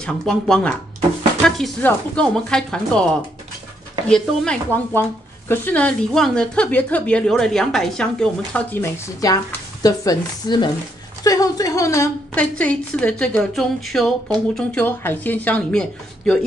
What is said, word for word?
抢光光啦。它其实啊，不跟我们开团购哦，也都卖光光。可是呢，李旺呢特别特别留了两百箱给我们超级美食家的粉丝们。最后最后呢，在这一次的这个中秋澎湖中秋海鲜箱里面有一。